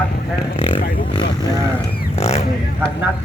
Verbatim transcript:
ท่านนัด